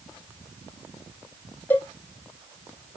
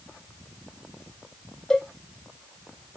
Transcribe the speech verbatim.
(no speech)